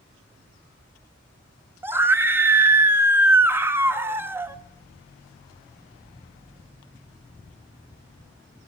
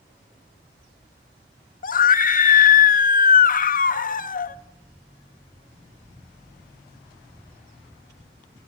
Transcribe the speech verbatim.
(no speech)